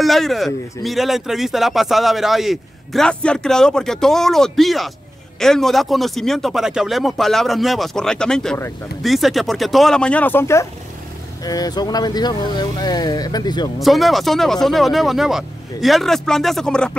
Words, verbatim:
al aire. Sí, sí. Miré la entrevista la pasada, verá ahí. Gracias al Creador porque todos los días Él nos da conocimiento para que hablemos palabras nuevas, ¿correctamente? Correctamente. Dice que porque todas las mañanas son ¿qué? Eh, son una bendición, es una, eh, bendición. No son, sé, nuevas, son nuevas, son nuevas, son nuevas, nuevas, nuevas. Sí. Y Él resplandece como resplandece.